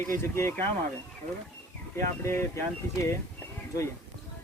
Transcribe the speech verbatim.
કઈ જગ્યાએ કામ આવે બરાબર તે આપણે ધ્યાનથી છે જોઈએ.